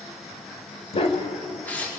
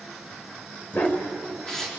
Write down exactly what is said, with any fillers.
(no speech)